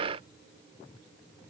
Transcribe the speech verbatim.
(no speech)